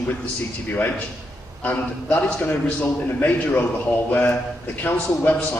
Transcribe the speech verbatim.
with the C T B U H, and that is going to result in a major overhaul where the council website